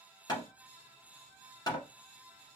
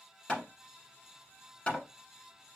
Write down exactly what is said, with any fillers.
(no speech)